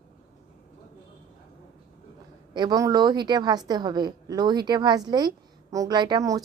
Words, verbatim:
এবং লো হিটে ভাজতে হবে। লো হিটে ভাজলেই মোগলাইটা